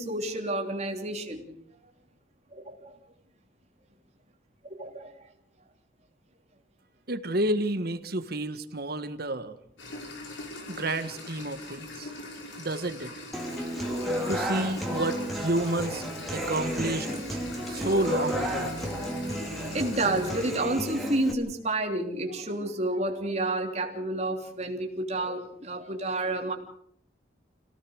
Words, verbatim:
social organization. It really makes you feel small in the grand scheme of things, doesn't it? To see what humans accomplished so long ago. It does, but it also feels inspiring. It shows uh, what we are capable of when we put out uh, put our uh,